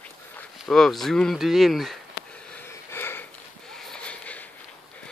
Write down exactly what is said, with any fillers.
Oh, zoomed in.